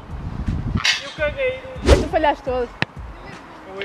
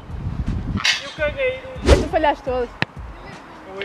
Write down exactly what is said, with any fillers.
E o cangueiro? Eu falhaste todas.